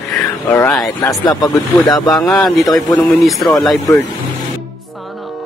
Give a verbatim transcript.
Alright, last lap pagod po, abangan dito kay Punong Ministro, live bird.